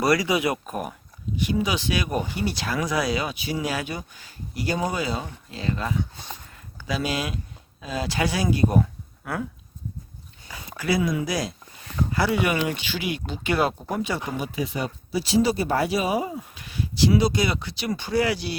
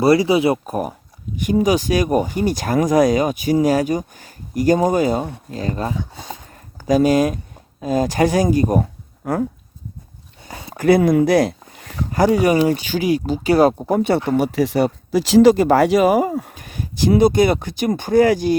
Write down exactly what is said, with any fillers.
머리도 좋고 힘도 세고 힘이 장사예요. 쥐네 아주 이겨먹어요 얘가. 그 다음에 어, 잘생기고 응? 그랬는데 하루종일 줄이 묶여갖고 꼼짝도 못해서. 너 진돗개 맞아? 진돗개가 그쯤 풀어야지.